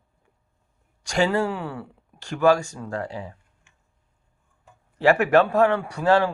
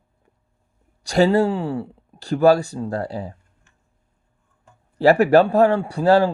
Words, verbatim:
재능 기부하겠습니다. 예. 이 앞에 면파는 분해하는